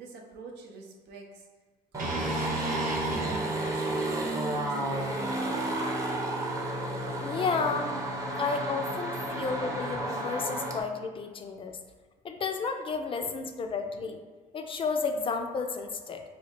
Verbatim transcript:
This approach respects Yeah, I often feel the universe is quietly teaching us. It does not give lessons directly, it shows examples instead.